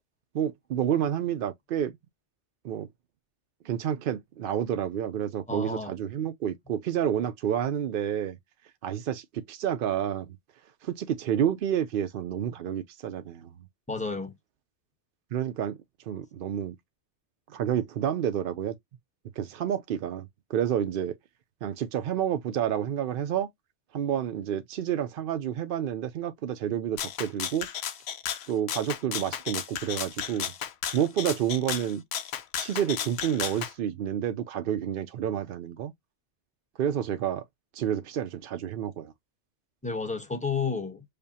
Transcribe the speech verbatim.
뭐 먹을 만합니다. 꽤 뭐 괜찮게 나오더라고요. 그래서 거기서 어, 자주 해 먹고 있고, 피자를 워낙 좋아하는데 아시다시피 피자가 솔직히 재료비에 비해서는 너무 가격이 비싸잖아요. 맞아요. 그러니까 좀 너무 가격이 부담되더라고요. 이렇게 사 먹기가. 그래서 이제 그냥 직접 해 먹어 보자라고 생각을 해서 한번 이제 치즈랑 사가지고 해봤는데 생각보다 재료비도 적게 들고 또 가족들도 맛있게 먹고 그래가지고, 무엇보다 좋은 거는 치즈를 듬뿍 넣을 수 있는데도 가격이 굉장히 저렴하다는 거. 그래서 제가 집에서 피자를 좀 자주 해 먹어요. 네, 맞아요. 저도